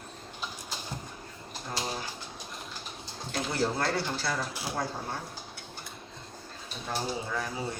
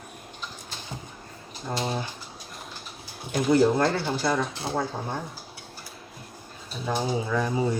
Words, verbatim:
Rồi em cứ giữ máy đi không sao rồi, nó quay thoải mái. Đo nguồn ra mười